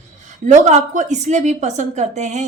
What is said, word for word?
लोग आपको इसलिए भी पसंद करते हैं